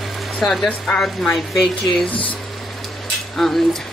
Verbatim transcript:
So I'll just add my veggies and